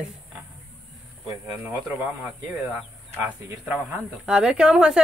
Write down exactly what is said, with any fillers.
Pues nosotros vamos aquí, ¿verdad?, a seguir trabajando. A ver qué vamos a hacer.